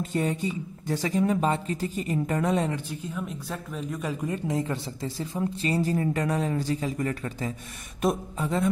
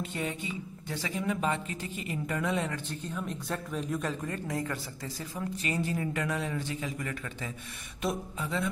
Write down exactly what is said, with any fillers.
किया है कि जैसा कि हमने बात की थी कि इंटरनल एनर्जी की हम एग्जैक्ट वैल्यू कैलकुलेट नहीं कर सकते, सिर्फ हम change in internal energy calculate करते हैं। तो अगर हम